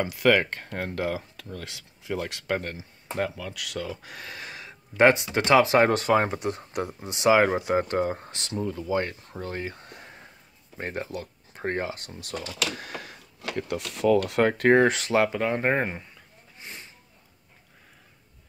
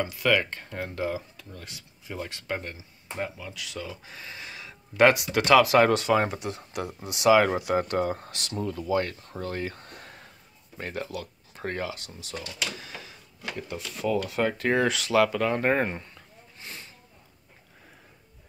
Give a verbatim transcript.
I'm thick and uh, didn't really feel like spending that much. So that's the top side was fine, but the the, the side with that uh, smooth white really made that look pretty awesome. So get the full effect here, slap it on there, and